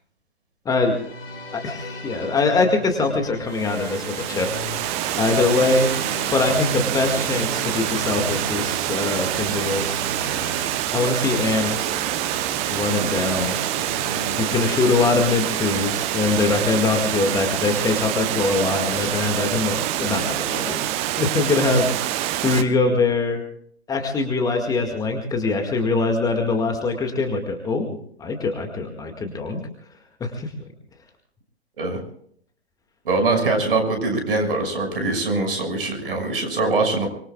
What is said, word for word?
Uh, I, yeah, I, I think the Celtics are coming out of this with a chip either way, but I think the best chance to beat the Celtics is uh, Timberwolves. I want to see Ant run it down. He's going to shoot a lot of mid-twos, and they're not going to knock the back. They take off their floor a lot, and they're going to have like a most. They're not They're going to have Rudy Gobert actually realize he has length, because he actually realized that in the last Lakers game. Like, oh, I could, I could, I could dunk. Yeah. Well, nice catching up with you again, but I'll start pretty soon, so we should, you know, we should start watching them.